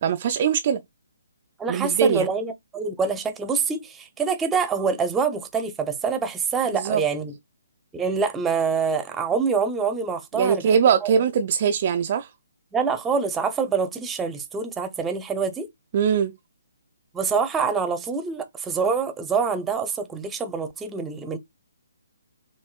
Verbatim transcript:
فما فيهاش اي مشكله انا حاسه بالنسبه لي انه لا يعني. هي ستايل ولا شكل. بصي، كده كده هو الاذواق مختلفه، بس انا بحسها لا بالظبط. يعني. يعني لا، ما عمي عمي عمي ما اختارها، يعني انا بحب. كهيبه كهيبه ما تلبسهاش يعني، صح؟ لا لا خالص. عارفه البناطيل الشارلستون ساعات زمان الحلوه دي؟ امم. بصراحه انا على طول في زارا. زارا عندها اصلا كوليكشن بناطيل من ال... من